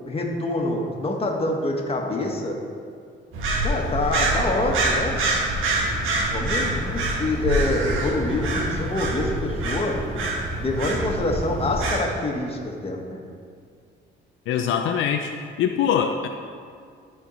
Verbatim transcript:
retorno não tá dando dor de cabeça, cara, tá, tá ótimo, né? Vamos é, evoluir, desenvolver essa pessoa, levando em consideração as características dela. Exatamente. E, pô,